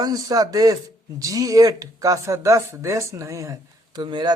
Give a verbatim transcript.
कौन सा देश जी एट का सदस्य देश नहीं है? तो मेरा